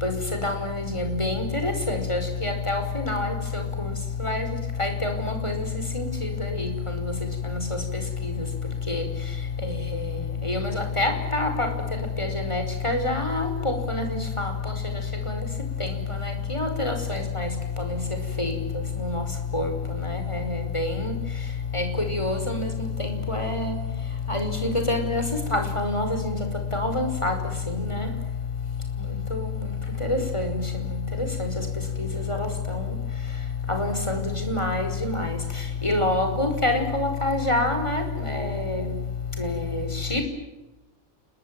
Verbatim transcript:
Depois você dá uma olhadinha, bem interessante. Eu acho que até o final do seu curso vai, vai ter alguma coisa nesse sentido aí, quando você estiver nas suas pesquisas, porque é, eu mesmo, até a própria terapia genética já um pouco, né, a gente fala, poxa, já chegou nesse tempo, né, que alterações mais que podem ser feitas no nosso corpo, né, é, é bem é curioso, ao mesmo tempo é, a gente fica até assustado, fala, nossa, a gente já tá tão avançado assim, né, muito, muito interessante, muito interessante, as pesquisas, elas estão avançando demais, demais, e logo querem colocar já, né, é, é, chip